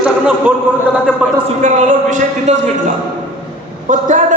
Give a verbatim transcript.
Phone करून त्याला ते पत्र स्वीकारलं, विषय तिथंच मिटला. पण त्या